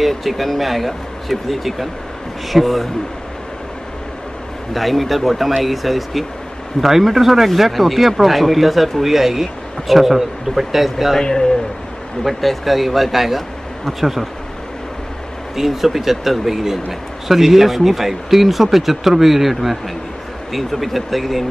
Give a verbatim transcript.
ये चिकन में आएगा शिफली चिकन, और ढाई मीटर बॉटम आएगी सर इसकी। ढाई मीटर सर एग्जैक्ट होती है? ढाई मीटर सर पूरी आएगी। अच्छा सर। दुपट्टा इसका दुपट्टा इसका ये वर्क आएगा। अच्छा सर। तीन सौ पिछहत्तर रुपए की रेंज में सर ये सूट तीन सौ पिछहत्तर रुपए की रेट में। हाँ जी, तीन सौ पिछहत्तर की रेंज